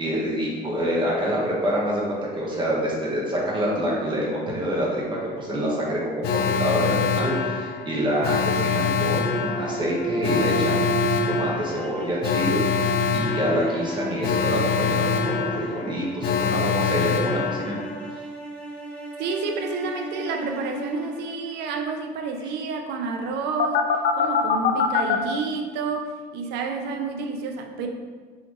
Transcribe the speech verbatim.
Y, y, pues, eh, acá la preparan, haz de cuenta que, o sea, este, sacan la, la- la- el contenido de la tripa, que pues es la sangre como coagulada del animal, y la cocinan con aceite y le echan tomate, cebolla, chile, y ya la guisan y eso te la acompañan con unos frijolitos o con algo, no sé, ya tengo una cocina. Sí, sí, precisamente la preparación es así, algo así parecida, con arroz, como con un picadillito, y sabe, sabe muy deliciosa. Pero